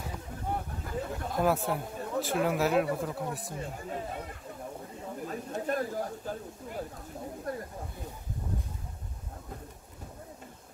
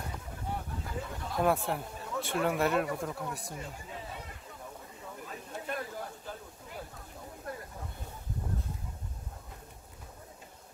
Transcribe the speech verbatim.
화막산 출렁다리를 보도록 하겠습니다.